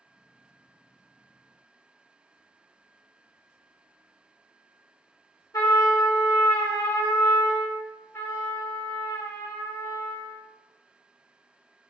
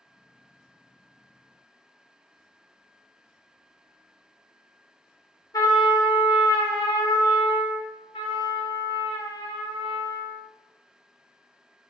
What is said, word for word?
(no speech)